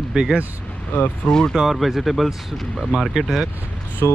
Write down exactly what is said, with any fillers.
Biggest fruit और vegetables market है। सो